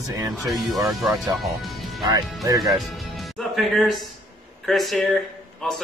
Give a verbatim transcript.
and show you our garage sale haul. Alright, later guys. What's up pickers? Chris here.